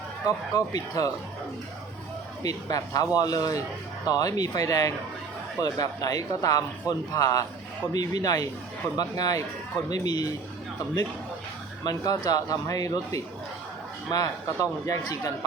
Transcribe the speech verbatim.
ก็ก็ปิดเถอะปิดแบบถาวรเลยต่อให้มีไฟแดงเปิดแบบไหนก็ตามคนผ่าคนมีวินัยคนมักง่ายคนไม่มีสำนึกมันก็จะทำให้รถติดมากก็ต้องแย่งชิงกัน